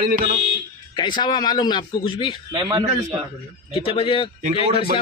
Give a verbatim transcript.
नहीं करो। कैसा हुआ मालूम है आपको कुछ भी? नहीं मालूम। कितने बजे इनका